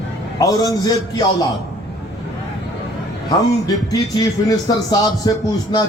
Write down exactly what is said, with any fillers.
औरंगजेब की औलाद। हम डिप्टी चीफ मिनिस्टर साहब से पूछना